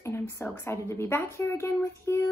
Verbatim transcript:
and I'm so excited to be back here again with you.